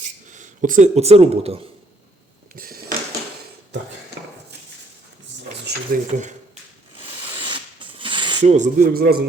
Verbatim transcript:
Оце, оце робота. Так. Зразу швиденько. Все, задирок зразу.